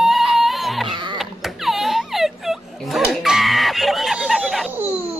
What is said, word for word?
Tinggal